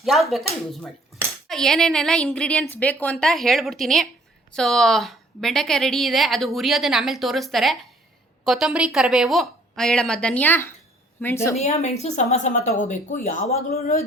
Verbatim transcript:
ಯಾವ್ದು ಬೇಕಾದ್ರೂ ಯೂಸ್ ಮಾಡಿ. ಏನೇನೆಲ್ಲ ಇಂಗ್ರೀಡಿಯೆಂಟ್ಸ್ ಬೇಕು ಅಂತ ಹೇಳ್ಬಿಡ್ತೀನಿ. ಸೊ ಬೆಂಡೆಕಾಯಿ ರೆಡಿ ಇದೆ, ಅದು ಹುರಿಯೋದನ್ನ ಆಮೇಲೆ ತೋರಿಸ್ತಾರೆ. ಕೊತ್ತಂಬರಿ, ಕರಿಬೇವು, ಹೇಳಮ್ಮ ಧನಿಯಾ ಮೆಣಸು ಧನಿಯಾ ಮೆಣಸು ಸಮ ಸಮ ತೊಗೋಬೇಕು. ಯಾವಾಗಲೂ